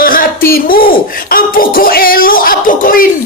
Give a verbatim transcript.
hatimu. Apa kau elok, apa kau